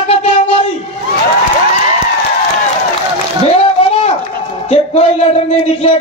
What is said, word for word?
मेरा वादा कि कोई लेटर नहीं निकलेगा।